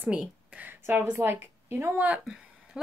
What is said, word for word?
me. So I was like, you know what?